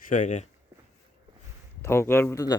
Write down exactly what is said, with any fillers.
Şöyle. Tavuklar burada da.